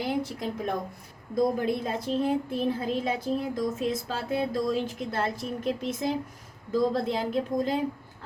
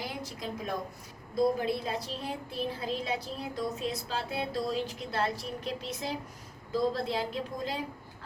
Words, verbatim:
Chicken pulao. दो बड़ी इलायची हैं, तीन हरी इलायची हैं, दो तेज़पात है, दो इंच की दालचीनी के पीस हैं, दो बदियान के फूल हैं,